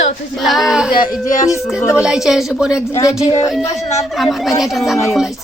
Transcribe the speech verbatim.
আমার বাইরে একটা জামা খোলাইছে।